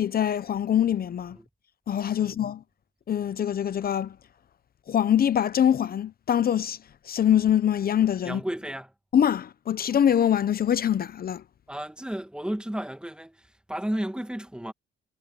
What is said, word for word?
你在皇宫里面嘛，然后他就说，呃，这个这个这个皇帝把甄嬛当做是什么什么什么一样的杨人，贵妃啊。妈，我题都没问完，都学会抢答了。啊，这我都知道杨贵妃，把她当成杨贵妃宠嘛。